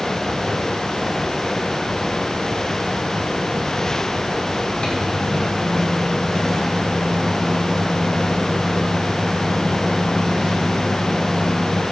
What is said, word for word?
(no speech)